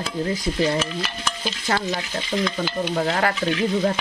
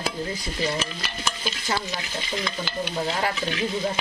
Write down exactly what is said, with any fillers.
recipe आहे खूप छान लागतात तुम्ही पण करून बघा रात्री भिजू घात